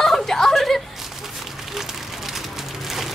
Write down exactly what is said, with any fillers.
Trời ơi.